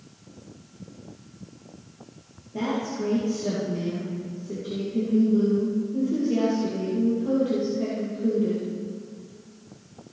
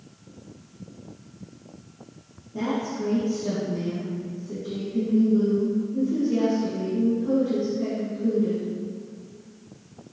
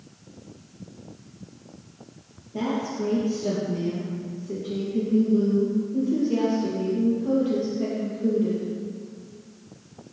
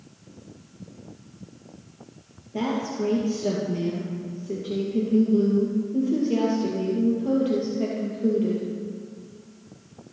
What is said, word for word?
"That's great stuff, ma'am," said Jacob, who blew enthusiastically when the poetess had concluded.